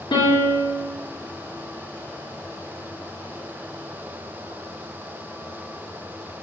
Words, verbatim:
(no speech)